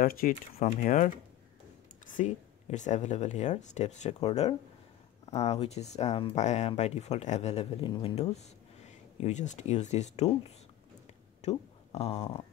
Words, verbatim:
search it from here. See, it's available here, steps recorder, uh, which is um, by, um, by default available in Windows. You just use these tools to uh,